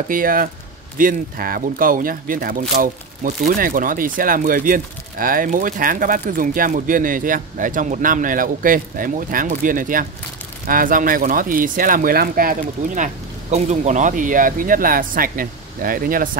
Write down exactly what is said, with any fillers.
cái uh, viên thả bồn cầu nhá, viên thả bồn cầu. Một túi này của nó thì sẽ là mười viên. Đấy, mỗi tháng các bác cứ dùng cho em một viên này cho em. Đấy, trong một năm này là ok. Đấy, mỗi tháng một viên này cho em. À, dòng này của nó thì sẽ là mười lăm k cho một túi như này. Công dụng của nó thì uh, thứ nhất là sạch này. Đấy, thứ nhất là sạch.